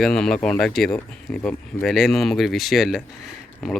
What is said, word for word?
നമ്മളെ കോൺടാക്റ്റ് ചെയ്തു. ഇപ്പം വിലയൊന്നും നമുക്കൊരു വിഷയമല്ല. നമ്മൾ